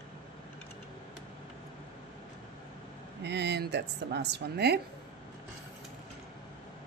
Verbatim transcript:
And that's the last one there.